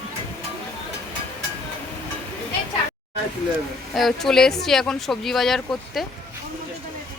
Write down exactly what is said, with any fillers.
চলে এসছি এখন সবজি বাজার করতে।